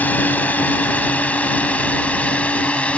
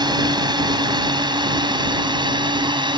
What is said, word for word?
(no speech)